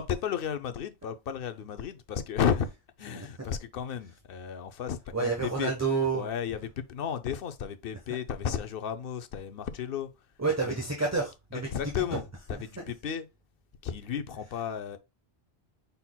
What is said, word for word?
peut-être pas le Real Madrid, pas, pas le Real de Madrid, parce que parce que quand même euh, en face t'as ouais, il y avait Pepe. Ronaldo. Ouais, il y avait Pepe. Non, en défense, t'avais Pepe, t'avais Sergio Ramos, t'avais Marcelo. Ouais, t'avais des sécateurs. Exactement. T'avais du Pepe qui lui prend pas euh,